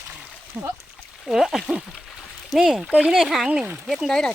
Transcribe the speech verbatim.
เออนี่ตัวอยู่ในถังนี่เฮ็ดได้